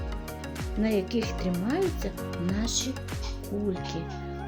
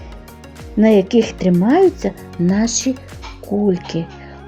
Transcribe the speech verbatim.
на яких тримаються наші кульки.